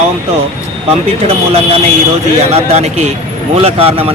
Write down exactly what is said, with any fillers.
భావంతో పంపించడం మూలంగానే ఈరోజు ఈ అనర్థానికి మూల కారణం